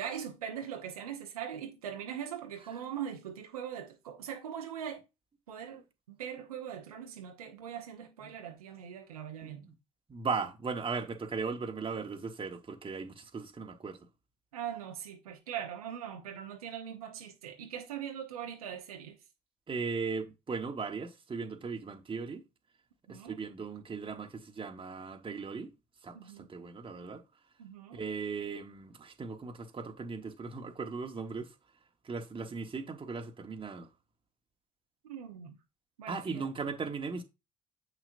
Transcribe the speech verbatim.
y suspendes lo que sea necesario y terminas eso porque ¿cómo vamos a discutir Juego de Tronos? O sea, ¿cómo yo voy a poder ver Juego de Tronos si no te voy haciendo spoiler a ti a medida que la vaya viendo? Va, bueno, a ver, me tocaría volvérmela a ver desde cero porque hay muchas cosas que no me acuerdo. Ah, no, sí, pues claro, no, no, pero no tiene el mismo chiste. ¿Y qué estás viendo tú ahorita de series? Eh, bueno, varias. Estoy viendo The Big Bang Theory. Estoy Ujú, viendo un K-drama que se llama The Glory. Está ujú, bastante bueno, la verdad. ujú. Eh, ay, tengo como otras cuatro pendientes, pero no me acuerdo los nombres. Que las, las inicié y tampoco las he terminado. Mm, Bueno, Ah, y fíjate. nunca me terminé mis